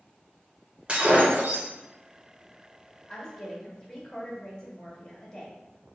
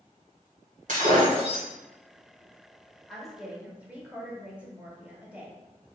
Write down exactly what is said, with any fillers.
I was giving him three quarter grains of morphia a day.